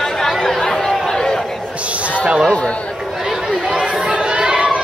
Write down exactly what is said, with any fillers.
She fell over.